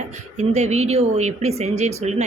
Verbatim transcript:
இந்த வீடியோ எப்படி செஞ்சேன்னு சொல்லி